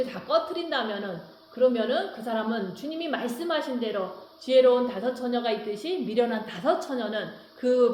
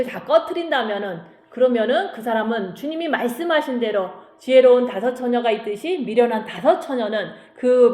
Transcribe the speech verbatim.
다 꺼트린다면은 그러면은 그 사람은 주님이 말씀하신 대로 지혜로운 다섯 처녀가 있듯이 미련한 다섯 처녀는 그